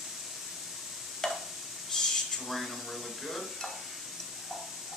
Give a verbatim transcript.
Strain them really good.